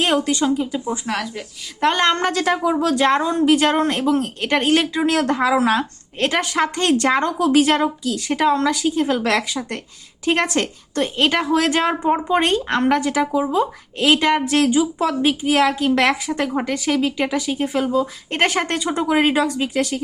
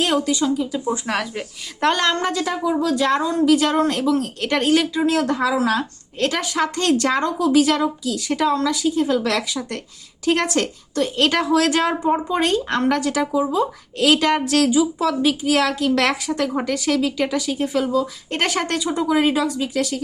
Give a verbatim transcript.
অতি সংক্ষিপ্ত প্রশ্ন আসবে। তাহলে আমরা যেটা করব, জারণ বিজারণ এবং এটার ইলেকট্রনীয় ধারণা, এটার সাথেই জারক ও বিজারক কি সেটা আমরা শিখে ফেলবো একসাথে, ঠিক আছে। তো এটা হয়ে যাওয়ার পরপরই আমরা যেটা করব, এইটার যে যুগপৎ বিক্রিয়া কিংবা একসাথে ঘটে সেই বিক্রিয়াটা শিখে ফেলবো। এটার সাথে ছোট করে রিডক্স বিক্রিয়া শিখে